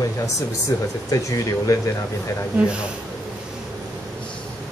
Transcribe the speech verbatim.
问一下适不适合再再继续留任在那边台大医院哈？嗯